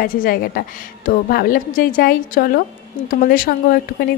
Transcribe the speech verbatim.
আছে জায়গাটা। তো ভাবলাম যে যাই, চলো তোমাদের সঙ্গেও একটুখানি